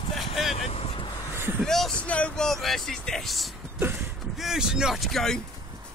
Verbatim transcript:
Little snowball versus this. Who's not going